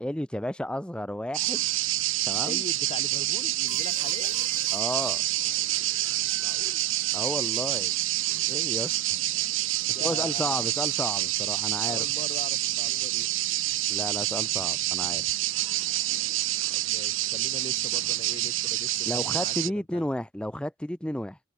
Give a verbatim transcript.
اليوت يا باشا اصغر واحد. تمام. سيد بتاع ليفربول اللي بيجيلك حاليا. اه معقول؟ اه والله. ايه يا اسطى؟ بس هو سؤال صعب، سؤال صعب بصراحه انا عارف. اول مره اعرف المعلومه دي. لا لا سؤال صعب انا عارف. خلينا لسه برضه انا ايه لسه بجس. لو خدت دي اتنين واحد، لو خدت دي اتنين واحد.